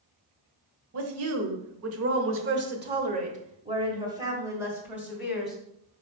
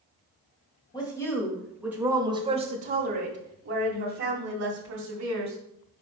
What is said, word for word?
With you, which Rome was first to tolerate, wherein her family less perseveres.